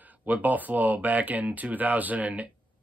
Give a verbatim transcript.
with Buffalo back in two thousand